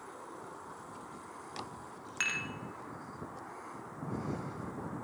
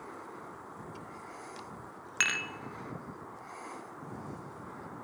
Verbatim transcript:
(no speech)